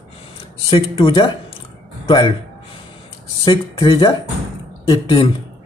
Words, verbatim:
six to जा twelve, six three जा eighteen,